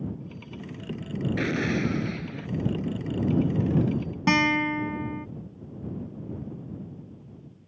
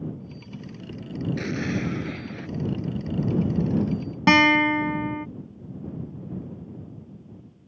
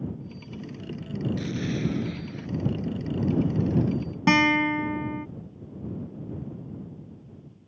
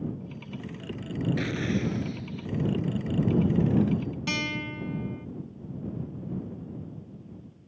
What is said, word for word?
(no speech)